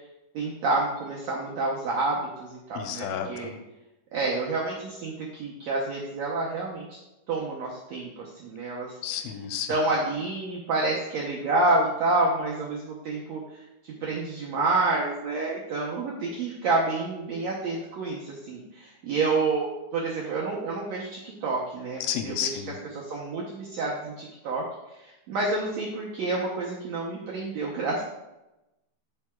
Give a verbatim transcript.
tentar começar a mudar os hábitos e tal, né, porque Exato. é, eu realmente sinto que que as redes ela realmente toma o nosso tempo, assim, né, elas Sim, sim. estão ali, parece que é legal e tal, mas ao mesmo tempo te prende demais, né, então tem que ficar bem bem atento com isso, assim. E eu, por exemplo, eu não eu não vejo TikTok, né, Sim, eu vejo que as sim. pessoas são muito viciadas em TikTok, mas eu não sei porque é uma coisa que não me prendeu, graças